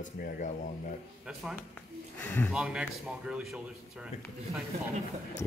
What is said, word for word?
That's me, I got a long neck. That's fine. Long neck, small girly shoulders, it's alright. It's not your fault.